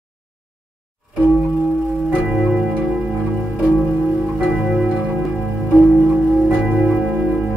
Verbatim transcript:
(no speech)